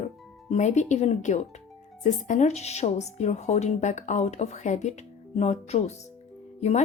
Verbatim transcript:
maybe even guilt. This energy shows you're holding back out of habit, not truth. You might